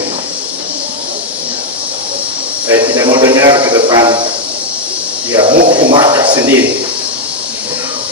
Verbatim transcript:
Saya tidak mau dengar ke depan dia mau kumakas sendiri.